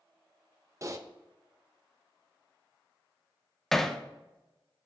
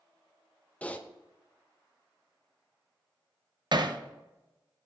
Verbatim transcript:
(no speech)